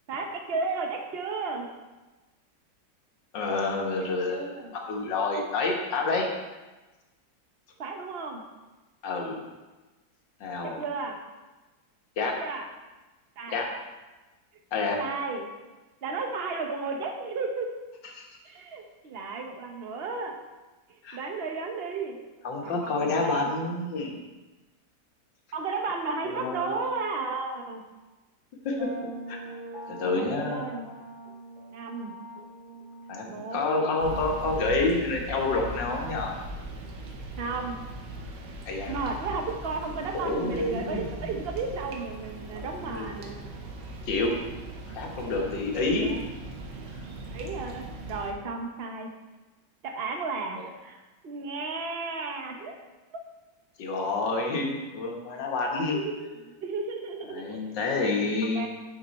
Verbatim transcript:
Đấy, chắc chưa, chắc chưa. Ờ, ừ, rồi, đấy, đáp đấy. Phải đúng không? Ừ. Nào. Chắc chưa? Chắc. Chắc. Sai. Đã nói sai rồi còn ngồi chắc. Lại một lần nữa. Đoán đi, đoán đi. Không có coi đá banh. Không có đá banh mà hay sắp đố à. Từ từ nhá. Năm. Có có có có gợi ý châu lục nào không nhờ? Không. Mà nếu không biết coi không có đá banh thì gợi ý tí có biết đâu mà đóng mà. Chịu. Đáp không được thì ý. Ý hả? Rồi xong sai. Đáp án là Nga. Chịu rồi, vừa qua đá banh. Thế thì